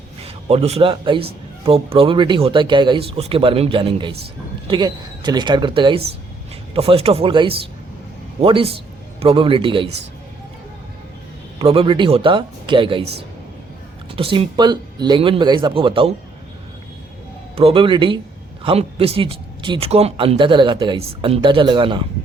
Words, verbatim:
और दूसरा guys probability होता है क्या है गाइस, उसके बारे में भी जानेंगे गाइस। ठीक है, चलिए स्टार्ट करते हैं गाइस। तो first of all guys, what is probability guys? Probability होता क्या है गाइस? तो सिंपल लैंग्वेज में गाइस आपको बताऊं, प्रोबेबिलिटी हम किसी चीज़ को हम अंदाज़ा लगाते हैं गाइस, अंदाज़ा लगाना।